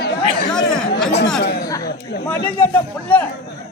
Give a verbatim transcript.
மடிகண்ட புள்ள